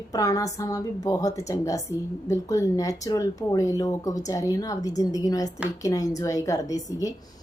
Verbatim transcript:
ਪੁਰਾਣਾ ਸਮਾਂ ਵੀ ਬਹੁਤ ਚੰਗਾ ਸੀ, ਬਿਲਕੁਲ ਨੈਚੁਰਲ ਭੋਲੇ ਲੋਕ ਵਿਚਾਰੇ ਨਾ ਆਪਦੀ ਜ਼ਿੰਦਗੀ ਨੂੰ ਇਸ ਤਰੀਕੇ ਨਾਲ ਇੰਜੋਏ ਕਰਦੇ ਸੀਗੇ।